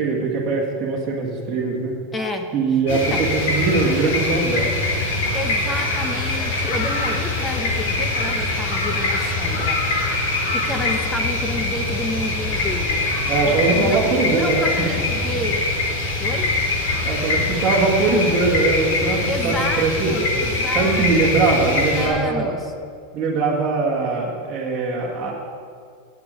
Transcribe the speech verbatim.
Porque aparece, tem uma cena das estrelas, né? É. E a pessoa conseguiu a direção dela. Exatamente. Eu demorei pra entender que elas estavam vivendo a sombra. Porque elas estavam entrando dentro do mundinho dele. Ah, então ela estava vaporizando. Não para entender. Oi? Ela estava vaporizando. Exato. Sabe o que me lembrava? Me lembrava, me lembrava é, a